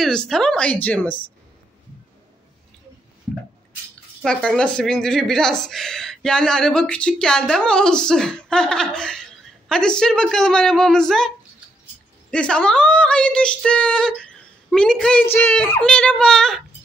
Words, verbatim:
Tamam ayıcığımız. Bak bak nasıl bindiriyor biraz. Yani araba küçük geldi ama olsun. Hadi sür bakalım arabamıza. Ama aa, ayı düştü. Minik ayıcık. Merhaba.